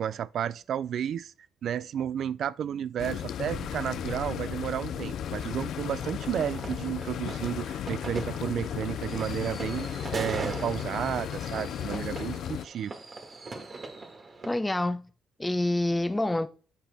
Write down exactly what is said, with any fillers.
com essa parte, talvez, né, se movimentar pelo universo até ficar natural vai demorar um tempo, mas o jogo tem bastante mérito de ir introduzindo mecânica por mecânica de maneira bem é, pausada, sabe? De maneira bem sutil. Legal. E, bom,